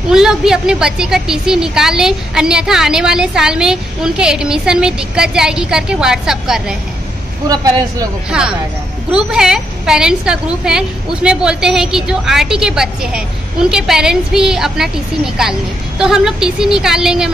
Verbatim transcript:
उन लोग भी अपने बच्चे का टीसी निकाल लें, अन्यथा आने वाले साल में उनके एडमिशन में दिक्कत जाएगी करके व्हाट्सएप कर रहे हैं। पूरा पेरेंट्स लोगों को हाँ ग्रुप है, पेरेंट्स का ग्रुप है, उसमें बोलते हैं कि जो आरटी के बच्चे हैं उनके पेरेंट्स भी अपना टीसी निकाल लें। तो हम लोग टीसी निकाल लेंगे।